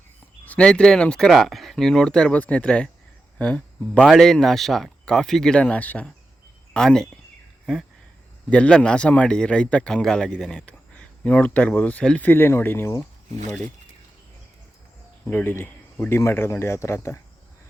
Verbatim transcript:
ಸ್ನೇಹಿತರೆ ನಮಸ್ಕಾರ. ನೀವು ನೋಡ್ತಾ ಇರ್ಬೋದು ಸ್ನೇಹಿತರೆ, ಬಾಳೆ ನಾಶ, ಕಾಫಿ ಗಿಡ ನಾಶ, ಆನೆ ಇದೆಲ್ಲ ನಾಶ ಮಾಡಿ ರೈತ ಕಂಗಾಲಾಗಿದ್ದಾನೆ. ಆಯಿತು, ನೀವು ನೋಡ್ತಾ ಇರ್ಬೋದು ಸೆಲ್ಫಿಲೇ ನೋಡಿ, ನೀವು ನೋಡಿ ನೋಡಿ ಇಲ್ಲಿ ಉಡ್ಡಿ ಮಾಡಿರೋದು ನೋಡಿ ಯಾವ ಥರ ಅಂತ.